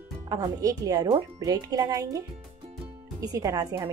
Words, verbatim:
अब हम एक लेयर और ब्रेड की लगाएंगे। इसी तरह से हमें